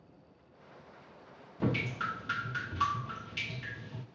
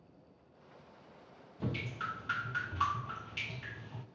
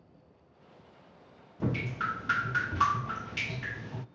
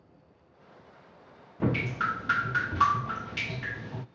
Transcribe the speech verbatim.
(no speech)